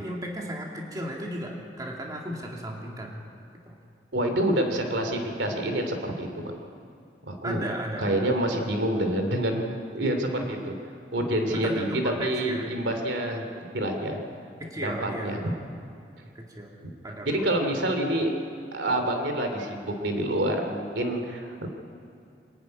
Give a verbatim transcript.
impact-nya sangat kecil. Nah itu juga kadang-kadang aku bisa kesampingkan. Wah itu udah bisa klasifikasiin yang seperti itu Pak? Wah, ada, ada. Kayaknya masih bingung dengan dengan yang seperti itu. Audiensinya tinggi tapi imbasnya hilangnya, dampaknya kecil. Ada. Jadi kalau misal ini abangnya lagi sibuk nih di luar, mungkin